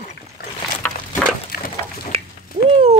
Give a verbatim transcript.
Woo!